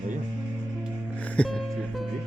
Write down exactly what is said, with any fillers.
Ayun.